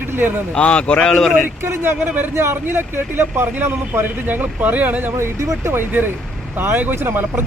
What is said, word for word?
ആ കുറെ ആള് പറഞ്ഞു ഒരിക്കലും ഞങ്ങൾ വരുന്ന അറിഞ്ഞില്ല കേട്ടില്ല പറഞ്ഞില്ല എന്നൊന്നും പറയരുത്. ഞങ്ങൾ പറയാണ് നമ്മൾ ഇടിവെട്ട് വൈദ്യര് താഴെ കോച്ചിനെ മലപ്പുറം